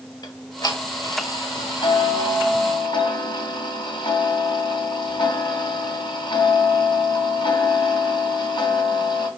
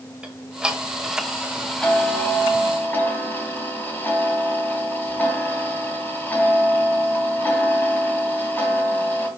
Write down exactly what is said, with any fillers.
(no speech)